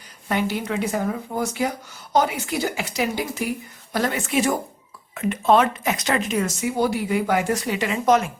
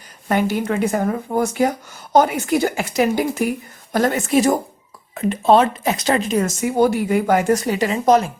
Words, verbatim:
Nineteen twenty seven में propose किया। और इसकी जो एक्सटेंडिंग थी, मतलब इसकी जो और एक्स्ट्रा डिटेल्स थी वो दी गई by the Slater and polling.